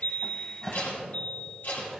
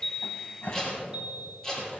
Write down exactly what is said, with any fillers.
(no speech)